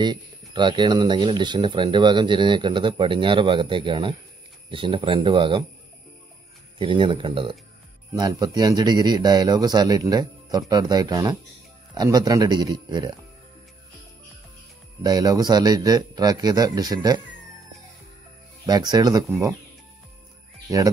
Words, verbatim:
ഈ ട്രാക്ക് ചെയ്യണമെന്നുണ്ടെങ്കിൽ ഡിഷിൻ്റെ ഫ്രണ്ട് ഭാഗം തിരിഞ്ഞ് നിൽക്കേണ്ടത് പടിഞ്ഞാറ് ഭാഗത്തേക്കാണ്. ഡിഷിൻ്റെ ഫ്രണ്ട് ഭാഗം തിരിഞ്ഞ് നിൽക്കേണ്ടത്. നാൽപ്പത്തിയഞ്ച് ഡിഗ്രി ഡയലോഗ് സാറ്റലൈറ്റിൻ്റെ തൊട്ടടുത്തായിട്ടാണ് അൻപത്തിരണ്ട് ഡിഗ്രി വരിക. ഡയലോഗ് സാറ്റലൈറ്റ് ട്രാക്ക് ചെയ്ത ഡിഷിൻ്റെ ബാക്ക് സൈഡിൽ നിൽക്കുമ്പോൾ ഇട